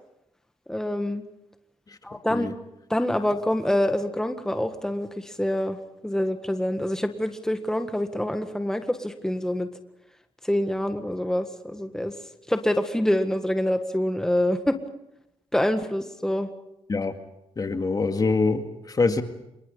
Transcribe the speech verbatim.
Ähm, dann Mhm. dann aber Gom äh, also Gronkh war auch dann wirklich sehr, sehr, sehr präsent. Also, ich habe wirklich durch Gronkh habe ich dann auch angefangen, Minecraft zu spielen, so mit zehn Jahren oder so was. Also, der ist ich glaube, der hat auch viele in unserer Generation, äh, beeinflusst so. Ja, ja genau. Also, ich weiß nicht